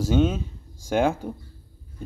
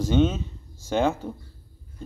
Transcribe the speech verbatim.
certo?